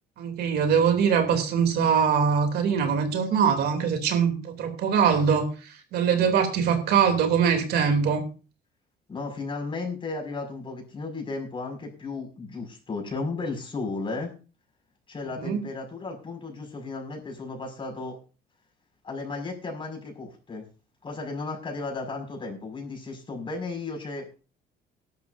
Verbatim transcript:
Anche io devo dire abbastanza carina come giornata, anche se c'è un po' troppo caldo. Dalle due parti fa caldo, com'è il tempo? No, finalmente è arrivato un pochettino di tempo anche più giusto. C'è un bel sole, c'è la Mm? temperatura al punto giusto. Finalmente sono passato alle magliette a maniche corte, cosa che non accadeva da tanto tempo. Quindi se sto bene io, c'è